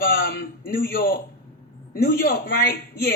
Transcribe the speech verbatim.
um, New York. New York, right? Yeah.